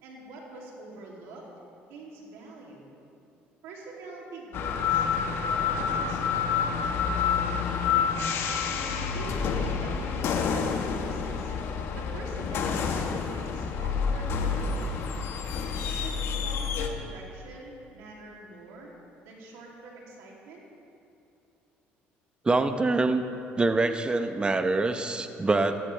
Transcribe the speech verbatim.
And what was overlooked? Its value. Personality grows when presence matters. People often overlook the personality is long-term direction matter more than short-term excitement? Long term direction matters, but